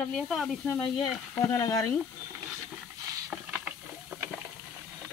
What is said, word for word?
कर लिया था। अब इसमें मैं ये पौधा लगा रही हूँ।